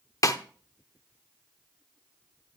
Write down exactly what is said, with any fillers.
(no speech)